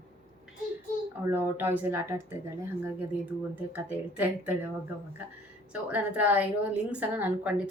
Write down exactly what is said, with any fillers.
ಅವಳು ಟಾಯ್ಸಲ್ಲಿ ಆಟ ಆಡ್ತಾ ಇದ್ದಾಳೆ, ಹಾಗಾಗಿ ಅದು ಇದು ಅಂತ ಕತೆ ಹೇಳ್ತಾ ಇರ್ತಾಳೆ ಅವಾಗ ಅವಾಗ. ಸೊ ನನ್ನ ಹತ್ರ ಇರೋ ಲಿಂಕ್ಸ್ ಎಲ್ಲ ನಾನು ಖಂಡಿತ